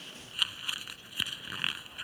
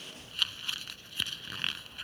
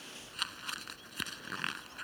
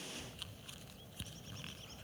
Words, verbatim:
(no speech)